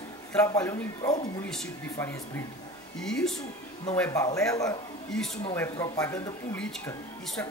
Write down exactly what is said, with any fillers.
trabalhando em prol do município de Farinhas Brito. E isso não é balela, isso não é propaganda política, isso é